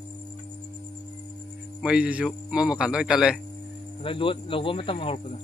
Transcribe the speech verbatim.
Mai ju mama kan doi tale. Lai luat, lawa mata mahal pun.